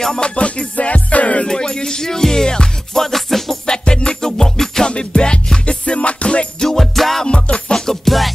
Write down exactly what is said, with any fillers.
I'ma buck his ass early. Yeah, for the simple fact that nigga won't be coming back. It's in my clique, do or die, motherfucker black.